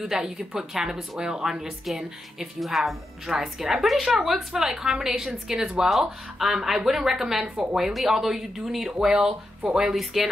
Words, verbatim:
that you can put cannabis oil on your skin if you have dry skin. I'm pretty sure it works for like combination skin as well. Um, I wouldn't recommend for oily, although you do need oil for oily skin.